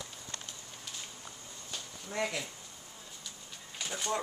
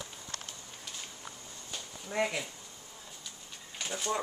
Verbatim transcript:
Megan, look what